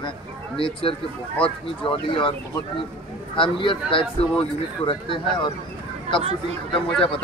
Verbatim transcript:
nature के बहुत ही jolly और बहुत ही फैमिलियर टाइप से वो यूनिट को रखते हैं और कब शूटिंग खत्म हो जाए